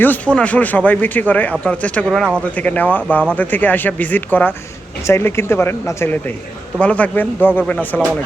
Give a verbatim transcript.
Huge phone আসলে সবাই বিক্রি করে, আপনারা চেষ্টা করবেন আমাদের থেকে নেওয়া বা আমাদের থেকে আসা ভিজিট করা, চাইলে কিনতে পারেন, না চাইলে তাই। তো ভালো থাকবেন, দোয়া করবেন। আসসালামু আলাইকুম।